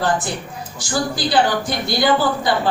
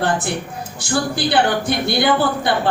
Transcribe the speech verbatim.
আছে সত্যিকার অর্থে নিরাপত্তা